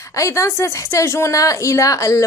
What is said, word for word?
أيضا ستحتاجون إلى